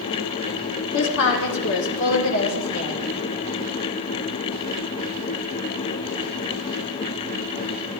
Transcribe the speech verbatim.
His pockets were as full of it as his head.